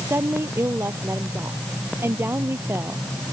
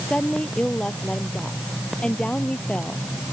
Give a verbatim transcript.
Suddenly ill luck let him drop, and down he fell.